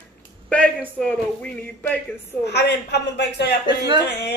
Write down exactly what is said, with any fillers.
Baking soda. We need baking soda. I've been popping baking soda. I put it in the